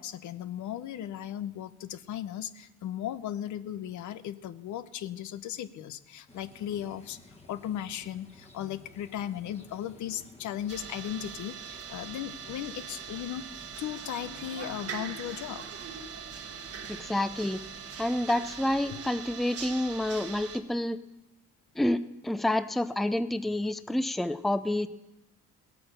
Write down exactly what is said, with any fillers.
again, the more we rely on work to define us, the more vulnerable we are if the work changes or disappears, like layoffs, automation, or like retirement. If all of these challenges identity, uh, then when it's you know too tightly uh, bound to a job. Exactly. And that's why cultivating mu- multiple facets of identity is crucial. Hobbies,